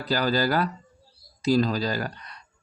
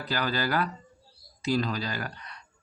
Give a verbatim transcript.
क्या हो जाएगा, तीन हो जाएगा।